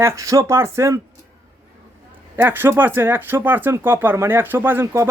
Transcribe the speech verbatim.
একশো পার্সেন্ট একশো পার্সেন্ট একশো পার্সেন্ট কপার, মানে একশো পার্সেন্ট কপার